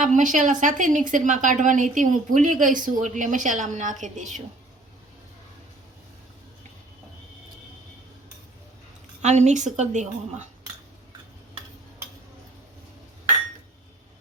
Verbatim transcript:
આ મસાલા સાથે જ મિક્સરમાં કાઢવાની હતી, હું ભૂલી ગઈ છું એટલે મસાલામાં નાખી દઈશું. આને મિક્સ કરી દેવામાં.